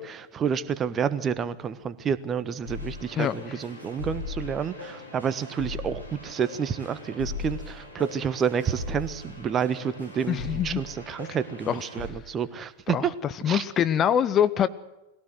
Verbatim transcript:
früher oder später werden sie ja damit konfrontiert, ne? Und das ist sehr wichtig, halt ja. einen gesunden Umgang zu lernen. Aber es ist natürlich auch gut, dass jetzt nicht so ein achtjähriges Kind plötzlich auf seine Existenz beleidigt wird und dem die schlimmsten Krankheiten gewünscht werden und so. Doch, das muss genau so passieren.